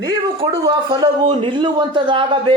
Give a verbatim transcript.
ನೀವು ಕೊಡುವ ಫಲವು ನಿಲ್ಲುವಂತದಾಗಬೇಕು.